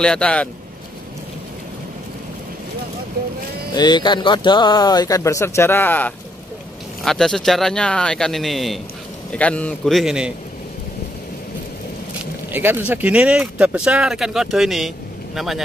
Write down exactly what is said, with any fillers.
kelihatan. Ikan kodok, ikan bersejarah. Ada sejarahnya ikan ini. Ikan gurih ini. Ikan segini nih udah besar ikan kodok ini namanya.